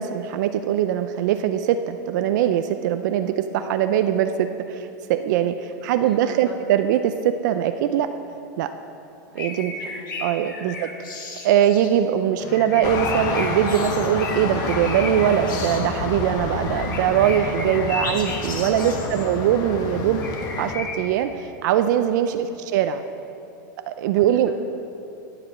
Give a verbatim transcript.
حماتي تقول لي ده انا مخلفه دي سته، طب انا مالي يا ستي ربنا يديك الصحه، انا مالي مال سته، يعني حد اتدخل في تربيه السته؟ ما اكيد لا لا انت اه بالظبط. آه يجي يبقى المشكله بقى ايه، مثلا الجد مثلا يقول لك ايه ده انت جايبه لي ولد، ده ده حبيبي انا بقى، ده ده رايح وجاي بقى عايز، ولا لسه مولود يا دوب عشر ايام عاوز ينزل يمشي في الشارع، بيقول لي